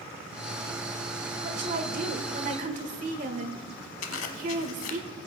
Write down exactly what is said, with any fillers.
What shall I do when I come to see him and hear him speak?